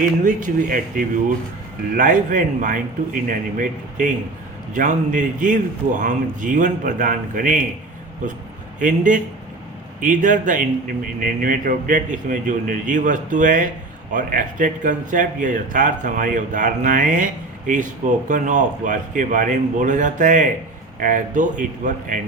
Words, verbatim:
in which we attribute life and mind to inanimate thing. जब हम निर्जीव को हम जीवन प्रदान करें उस इन दिस इधर द इनएनिमेट ऑब्जेक्ट, इसमें जो निर्जीव वस्तु है और एब्स्ट्रैक्ट कंसेप्ट या यथार्थ हमारी अवधारणाएँ स्पोकन ऑफ, इसके बारे में बोला जाता है एज दो इट वर एंड